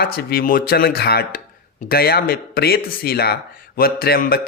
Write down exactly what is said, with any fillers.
आज विमोचन घाट, गया में प्रेतशिला व त्र्यंबकेश्वर